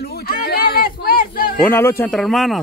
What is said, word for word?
Una lucha entre hermanas.